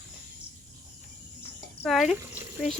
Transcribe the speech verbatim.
এবার